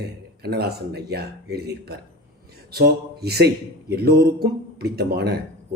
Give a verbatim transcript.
கண்ணதாசன் ஐயா எழுதியிருப்பார். ஸோ இசை எல்லோருக்கும் பிடித்தமான